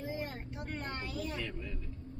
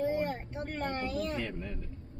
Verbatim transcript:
ต้นไม้อ่ะ